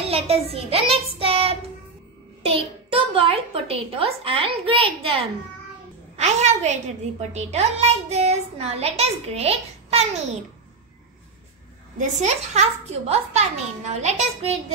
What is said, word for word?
Let us see the next step. Take two boiled potatoes and grate them. I have grated the potato like this. Now let us grate paneer. This is half cube of paneer. Now let us grate this.